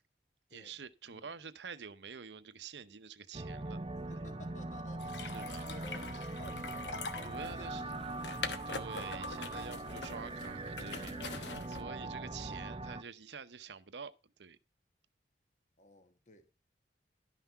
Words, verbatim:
也是，主要是太久没有用这个现金的这个钱了，主要的是，对，现在要不就刷卡呀这边，所以这个钱他就一下子就想不到，对。哦，对。